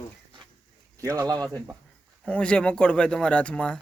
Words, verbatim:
કેવા લાવા છે હું છે મકોડભાઈ તમારા હાથમાં